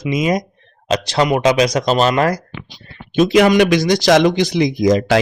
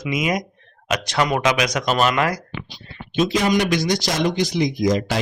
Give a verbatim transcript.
नहीं है, अच्छा मोटा पैसा कमाना है। क्योंकि हमने बिजनेस चालू किस लिए किया है? टाइम